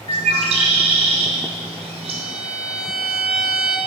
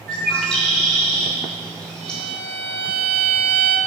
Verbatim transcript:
(no speech)